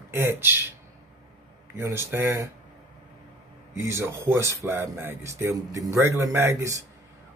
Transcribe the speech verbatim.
inch. You understand? These are horsefly maggots. Them, them regular maggots